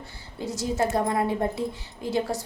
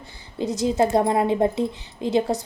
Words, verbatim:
వీరి జీవిత గమనాన్ని బట్టి వీరి యొక్క